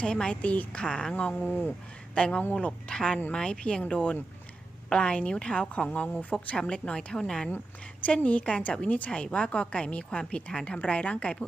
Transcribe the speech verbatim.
ใช้ไม้ตีขางองูแต่งองูหลบทันไม้เพียงโดนปลายนิ้วเท้าของงองูฟกช้ำเล็กน้อยเท่านั้นเช่นนี้การจะวินิจฉัยว่ากอไก่มีความผิดฐานทำร้ายร่างกายผู้